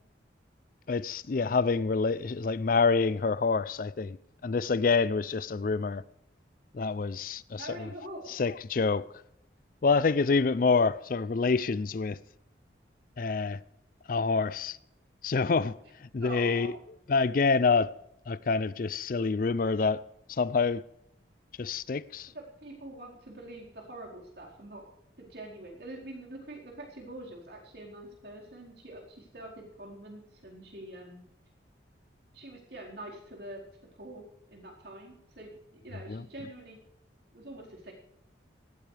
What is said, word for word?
It's yeah, having rela it's like marrying her horse, I think. And this again was just a rumor that was a sort of sick joke. Well, I think it's even more sort of relations with uh, a horse. So they, but again, a, a kind of just silly rumor that somehow just sticks. But people want to believe the horrible stuff and not the genuine. I mean, Lucre- Lucrezia Borgia was actually a nice person. She uh, she started convents and she um she was yeah nice to the to the poor in that time. So you know she Mhm. genuinely was almost a saint.